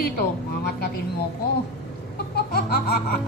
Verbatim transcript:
Dito, angat-katin mo ko.